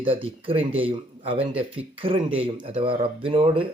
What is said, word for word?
ദിക്റിൻ്റെയും അവൻ്റെ ഫിക്റിൻ്റെയും അഥവാ റബ്ബിനോട്